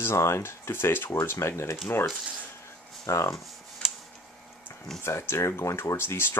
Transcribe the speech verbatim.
designed to face towards magnetic north. Um, in fact, they're going towards the